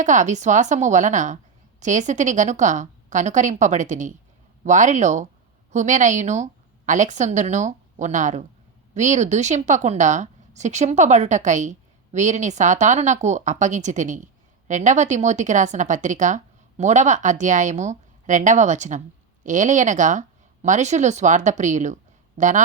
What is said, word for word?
అవిశ్వాసము వలన చేసితిని గనుక కనుకరింపబడితిని. వారిలో హుమెనయును అలెక్సంద్రును ఉన్నారు. వీరు దూషింపకుండా శిక్షింపబడుటకై వీరిని సాతానునకు అప్పగించి తిని. రెండవ తిమోతికి రాసిన పత్రిక మూడవ అధ్యాయము రెండవ వచనం. ఏలయనగా మనుషులు స్వార్థప్రియులు, ధనా